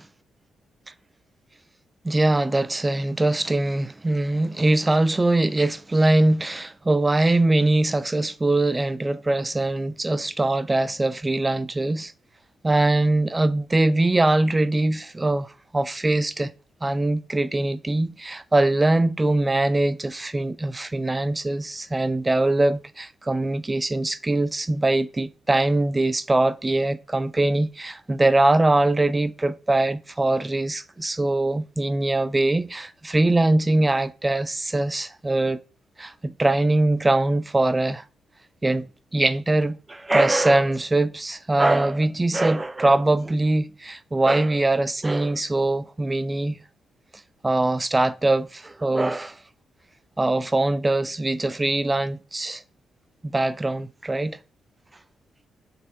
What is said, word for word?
Yeah, that's uh, interesting. Mm, it's also explained why many successful enterprises uh, start as a freelancers, and uh, they we already f- uh, have faced uncertainty, uh, learned to manage fin- uh, finances, and developed communication skills by the time they start a company. They are already prepared for risk. So, in a way, freelancing acts as a, a training ground for uh, en- entrepreneurships, uh, which is uh, probably why we are seeing so many uh, startup of uh, founders with a freelance background, right?